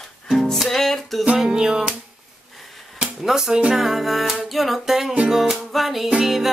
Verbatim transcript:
ser tu dueño. No soy nada, yo no tengo vanidad.